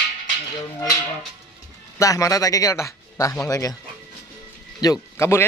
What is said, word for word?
Dah, mang tay kia kia dah. Dah, mang tay kia. Yuk, kabur